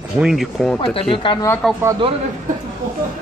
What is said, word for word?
ruim de conta. Pô, aqui. Também o cara não é uma calculadora, né?